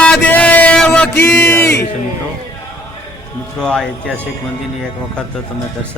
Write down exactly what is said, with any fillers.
દેવ કી મિત્રો આ ઐતિહાસિક મંદિરની એક વખત તમે દર્શન